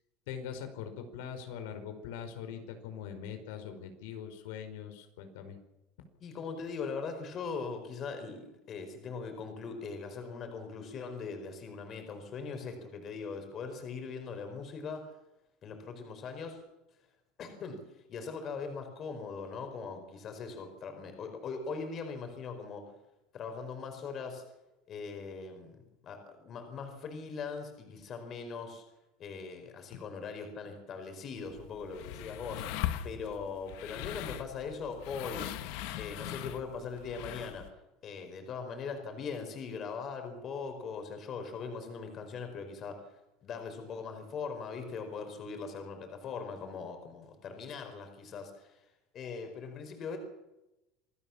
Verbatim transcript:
tengas a corto plazo, a largo plazo, ahorita como de metas, objetivos, sueños? Cuéntame. Y como te digo, la verdad es que yo quizá, el- eh, si tengo que conclu- eh, hacer como una conclusión de, de así una meta, un sueño, es esto que te digo, es poder seguir viendo la música en los próximos años y hacerlo cada vez más cómodo, ¿no? Como quizás eso, tra- me- hoy, hoy- hoy en día me imagino como trabajando más horas, eh, a- ma- más freelance y quizá menos eh, así con horarios tan establecidos, un poco lo que decías vos, pero, pero al menos me pasa eso hoy. Eh, no sé qué puede pasar el día de mañana. Eh, de todas maneras, también, sí, grabar un poco. O sea, yo, yo vengo haciendo mis canciones, pero quizá darles un poco más de forma, ¿viste? O poder subirlas a alguna plataforma, como, como terminarlas quizás. Eh, pero en principio,